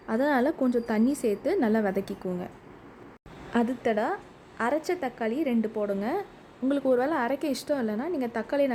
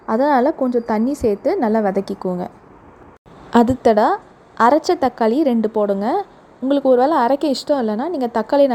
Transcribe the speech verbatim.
அதனால் கொஞ்சம் தண்ணி சேர்த்து நல்லா வதக்கிக்கோங்க. அடுத்ததாக அரைச்ச தக்காளி ரெண்டு போடுங்க. உங்களுக்கு ஒரு வேளை அரைக்க இஷ்டம் இல்லைன்னா நீங்கள் தக்காளி